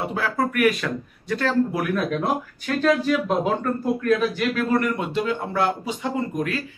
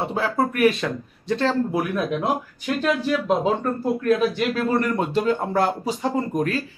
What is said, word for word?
অথবা অ্যাপ্রোপ্রিয়েশন যেটা আমি বলি না কেন, সেটার যে বন্টন প্রক্রিয়াটা যে বিবরণের মাধ্যমে আমরা উপস্থাপন করি